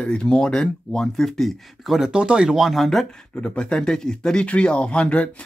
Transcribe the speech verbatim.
It's more than one hundred fifty. Because the total is one hundred, so the percentage is thirty-three out of one hundred.